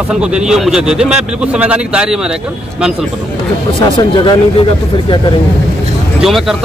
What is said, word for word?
प्रशासन को देनी है मुझे दे दे, मैं बिल्कुल संवैधानिक दायरे में रहकर मैं अनशन पर हूँ। जब प्रशासन जगह नहीं देगा तो फिर क्या करेंगे? जो मैं करता